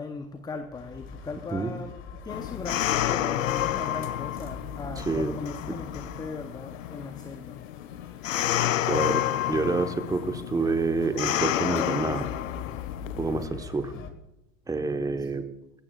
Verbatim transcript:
en Pucallpa, y Pucallpa sí. tiene su gran cosa, a sí. lo que se meterte de verdad en la selva. Wow. Yo ahora hace poco estuve en Puerto Maldonado, un poco más al sur. Eh,